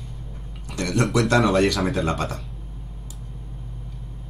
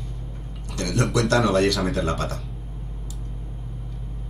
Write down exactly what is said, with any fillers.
Tenedlo en cuenta, no vayáis a meter la pata.